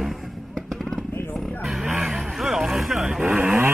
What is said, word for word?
Oh ja, oké.